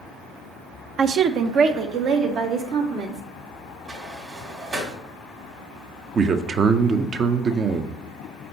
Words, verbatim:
I should have been greatly elated by these compliments. We have turned and turned again.